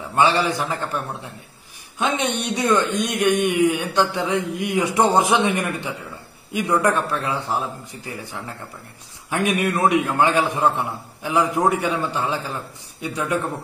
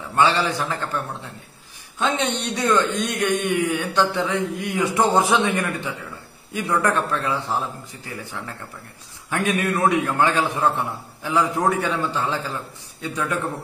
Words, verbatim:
ಮಳೆಗಾಲ ಸಣ್ಣ ಕಪ್ಪೆ ಮಾಡ್ದಂಗೆ. ಹಂಗೆ ಇದು ಈಗ ಈ ಎಂತಾರೆ ಈ ಎಷ್ಟೋ ವರ್ಷದ ಹಿಂಗೆ ನಡೀತದೆ ಕಡೆ ಈ ದೊಡ್ಡ ಕಪ್ಪೆಗಳ ಸಾಲ ಮುಗಿಸಿತಿಲ್ಲ ಸಣ್ಣ ಕಪ್ಪೆಗೆ. ಹಂಗೆ ನೀವು ನೋಡಿ ಈಗ ಮಳೆಗಾಲ ಸುರಕೋಣ ಎಲ್ಲರೂ ಚೋಡಿಕೆರೆ ಮತ್ತು ಹಳ್ಳಕ್ಕೆಲ್ಲ ಈ ದೊಡ್ಡ ಕಪ್ಪೆ